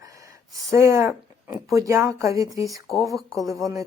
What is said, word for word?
Це подяка від військових, коли вони